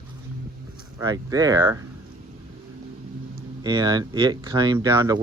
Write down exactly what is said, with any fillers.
right there, and it came down to